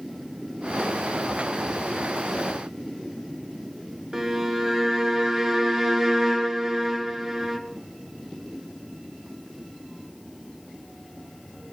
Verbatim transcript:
(no speech)